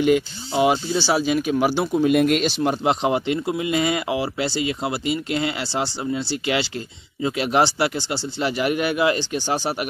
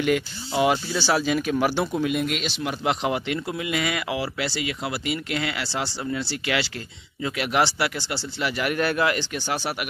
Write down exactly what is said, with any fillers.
मिले और पिछले साल जिनके मर्दों को मिलेंगे इस मरतबा ख़वातीन को मिलने हैं और पैसे ये ख़वातीन के हैं एहसास एमरजेंसी कैश के, जो कि अगस्त तक इसका सिलसिला जारी रहेगा। इसके साथ साथ